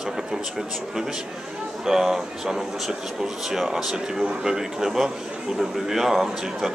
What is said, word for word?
საქართველოს ხელისუფლების და სანამ რუსეთის პოზიცია ასეთივე ურყევი იქნება, ბუნებრივია ამ ძირითად